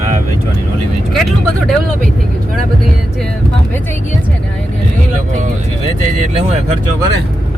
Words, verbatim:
આ વેચવાની ઓલી વેચવાની કેટલું બધું ડેવલપ થઈ ગયું છે. ઘણા બધી જે ફાર્મ વેચાઈ ગયા છે ને આ એને ડેવલપ થઈ ગયું છે. વેચાઈ જાય એટલે હું ખર્ચો કરે